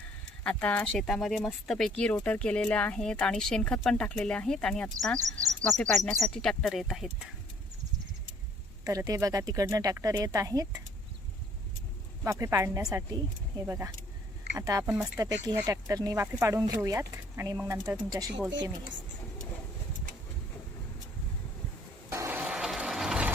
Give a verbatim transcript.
आता शेतामध्ये मस्तपैकी रोटर केलेले आहेत आणि शेणखत पण टाकलेले आहेत आणि आता वाफे पाडण्यासाठी ट्रॅक्टर येत आहेत. तर ते बघा तिकडनं ट्रॅक्टर येत आहेत वाफे पाडण्यासाठी. हे बघा आता आपण मस्तपैकी ह्या ट्रॅक्टरने वाफे पाडून घेऊयात आणि मग नंतर तुमच्याशी बोलते मी.